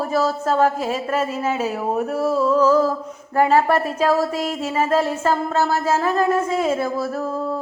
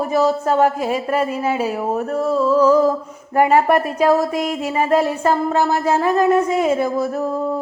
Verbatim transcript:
ಪೂಜೋತ್ಸವ ಕ್ಷೇತ್ರದಿ ನಡೆಯುವುದು. ಗಣಪತಿ ಚೌತಿ ದಿನದಲ್ಲಿ ಸಂಭ್ರಮ ಜನಗಣ ಸೇರುವುದು.